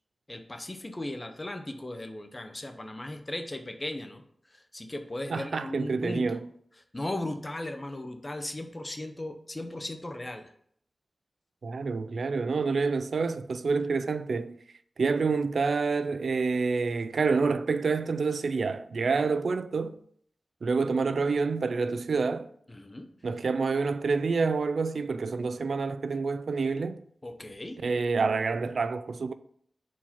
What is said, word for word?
el Pacífico y el Atlántico desde el volcán. O sea, Panamá es estrecha y pequeña, ¿no? Así que puedes verlo Qué como un entretenido. punto. No, brutal, hermano, brutal, cien cien por ciento cien por ciento real. Claro, claro, no, no lo había pensado eso, está súper interesante. Te iba a preguntar, eh, claro, no, respecto a esto, entonces sería llegar al aeropuerto, luego tomar otro avión para ir a tu ciudad. Ujú. Nos quedamos ahí unos tres días o algo así, porque son dos semanas las que tengo disponibles. Ok. Eh, a grandes rasgos, por supuesto.